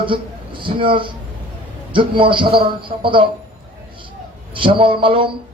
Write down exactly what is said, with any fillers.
Senior যুগ্ম সাধারণ সম্পাদক শ্যামল মালুম।